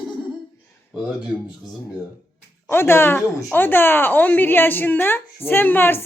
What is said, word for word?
Bana diyormuş kızım ya. O da o da on bir yaşında, sen varsın.